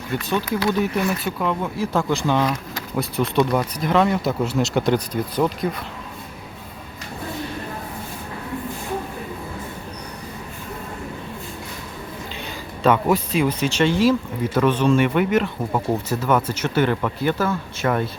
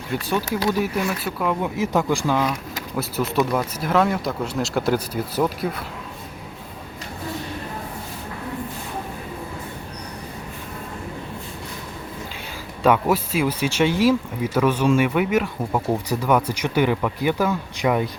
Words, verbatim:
відсотків буде йти на цю каву. І також на ось цю сто двадцять грамів, також знижка тридцять відсотків. Так, ось ці усі чаї від Розумний Вибір. В упаковці двадцять чотири пакета. Чай